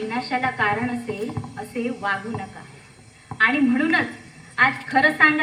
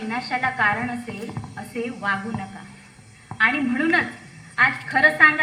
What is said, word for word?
विनाशाला कारण असेल असे वागू नका. आणि म्हणूनच आज खरं सांगा